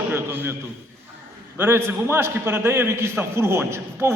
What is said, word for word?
то нету. Бере ці бумажки, передає в якийсь там фургончик.